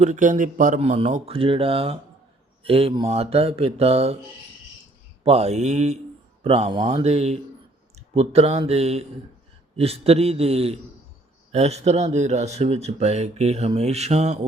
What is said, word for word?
ਗੁਰੂ ਕਹਿੰਦੇ ਪਰ ਮਨੁੱਖ ਜਿਹੜਾ ਇਹ ਮਾਤਾ ਪਿਤਾ ਭਾਈ ਭਰਾਵਾਂ ਦੇ ਪੁੱਤਰਾਂ ਦੇ ਇਸਤਰੀ ਦੇ ਇਸ ਤਰ੍ਹਾਂ ਦੇ ਰਸ ਵਿੱਚ ਪੈ ਕੇ ਹਮੇਸ਼ਾ